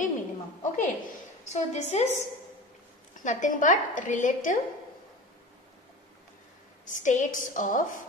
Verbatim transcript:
minimum. Okay, so this is nothing but relative states of